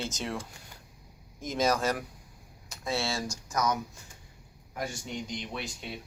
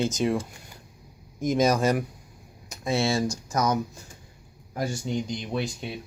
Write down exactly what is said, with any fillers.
to email him and tell him I just need the wastegate